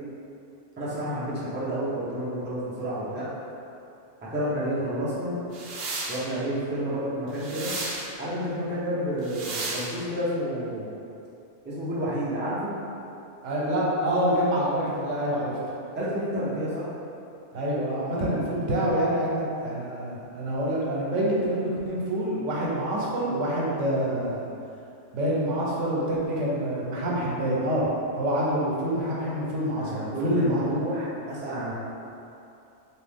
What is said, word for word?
انا الصراحه ما حبيتش الحوار ده قوي، فقلت له انت خلصت بسرعه وبتاع. حتى لو احنا ايه خلصنا، رحنا ايه فطرنا برضه في مكان كده، عارف انت في مكان جنب رصيف كده اسمه اسمه بول وحيد، عارفه؟ انا لا اه جنب على البحر، لا ايوه عرفت. قالت ان انت قبل كده صح؟ ايوه عامة الفول بتاعه يعني اجمد. آه، انا هقول لك انا باين جبت منه اتنين فول، واحد معصفر وواحد آه، باين معصفر، والتاني كان محمحم باين. اه هو عنده فول محمحم وفول معصفر، انا الفول الفول المعروف اسال عنه.